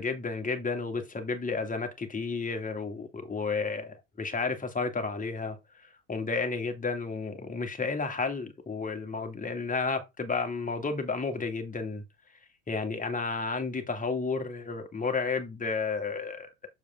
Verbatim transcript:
جدًا، جدًا، وبتسبب لي أزمات كتير و ومش عارف أسيطر عليها، ومضايقاني جدًا و ومش لاقي لها حل، والمو لإنها بتبقى الموضوع بيبقى مُغري جدًا، يعني أنا عندي تهوُّر مرعب آآ